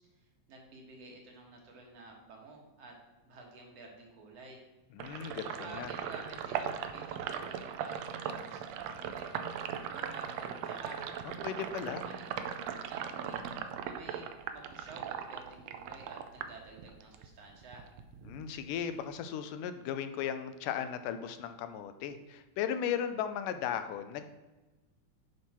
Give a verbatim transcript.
Nagbibigay ito ng natural na bango at bahagyang berdeng kulay. Hmm, gets ko na. Ah, ginagamit din ang bitong puno para pagpapos sa pagpili ng bunga at dahon. Ah, pwede pala. Maliit at sakto lang. May mapusaw at berdeng kulay at nagdadagdag ng sustansya. Hmm, sige, baka sa susunod gawin ko yung tiyaan na talbos ng kamote. Pero meron bang mga dahon na